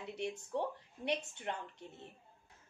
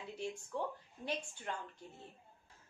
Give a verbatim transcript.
Candidates को next round के लिए।